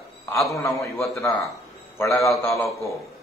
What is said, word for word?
ಆದ್ರೂ ನಾವು ಇವತ್ತಿನ ಕೊಳ್ಳೇಗಾಲ ತಾಲೂಕು